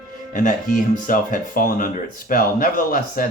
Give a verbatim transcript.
and that he himself had fallen under its spell, nevertheless said,